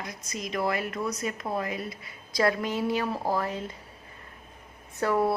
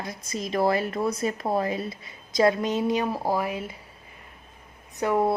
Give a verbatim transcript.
flaxseed oil, rosehip oil, germanium oil. So